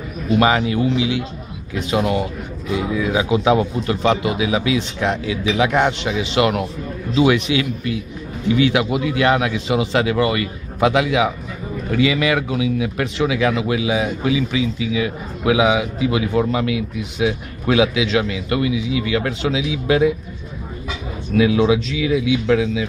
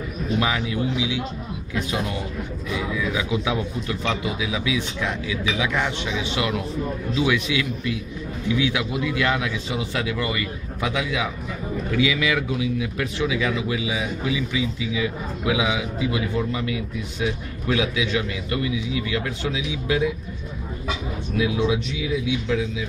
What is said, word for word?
umani, umili, che sono, eh, raccontavo appunto il fatto della pesca e della caccia, che sono due esempi di vita quotidiana che sono state poi fatalità, riemergono in persone che hanno quel, quell'imprinting, quel tipo di forma mentis, quell'atteggiamento, quindi significa persone libere nel loro agire, libere nel